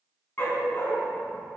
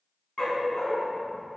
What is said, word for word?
(no speech)